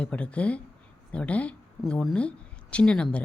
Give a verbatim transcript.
இப்போ இருக்குது இதோட இங்கே ஒன்று சின்ன நம்பரு